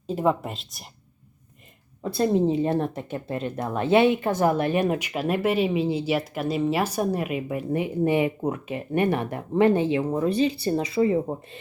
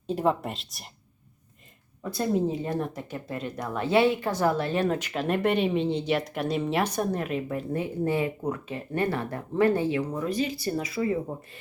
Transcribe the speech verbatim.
і два перця. Оце мені Лена таке передала. Я їй казала: Леночка, не бери мені, дядька, ні м'яса, ні риби, ні, ні курки, не треба. У мене є в морозильці, на що його